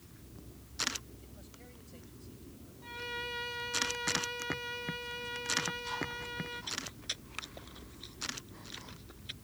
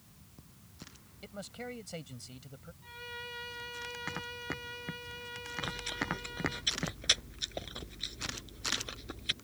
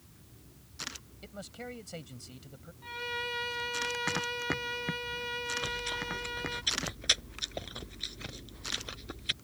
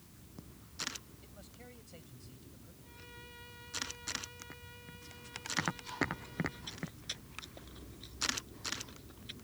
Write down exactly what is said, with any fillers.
It must carry its agency to the per-